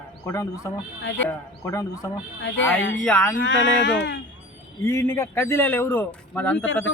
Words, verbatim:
కొట్టండి చూస్తామా కొట్టండి చూస్తామా అయ్యి అంత లేదు ఈ కదిలేదు ఎవరు మాది అంత